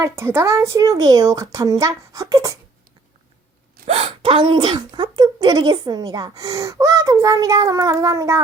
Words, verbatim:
대단한 실력이에요. 당장 합격 당장 합격드리겠습니다. 와, 감사합니다. 정말 감사합니다.